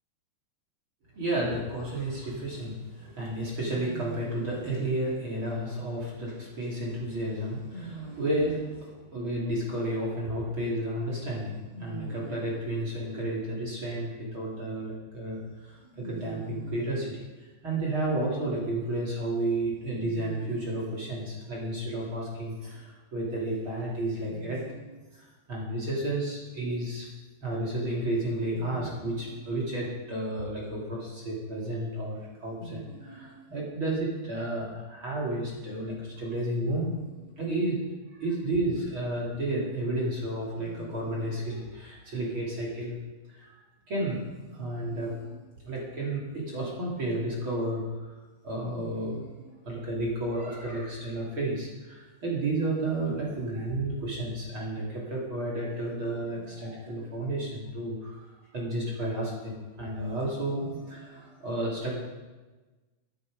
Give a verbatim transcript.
Yeah, the caution is refreshing, and especially compared to the earlier eras of the space enthusiasm, where where discovery often outpaced the understanding, and like a Kepler twins encourage the restraint without the like uh, like a damping curiosity, and they have also like influenced how we uh, design future of questions. Like instead of asking whether a planet is like Earth, and researchers is uh, research increasingly ask which which it uh, like a process a present or like absent, like does it uh, have a st- like a stabilizing moon, like is is this uh, there evidence of like a carbon sil- silicate cycle, can and uh, like can its atmosphere discover uh, like a recover after like stellar phase, like these are the like grand questions, and like Kepler provided the, the like statistical foundation to like justify ask them, and also uh, stuck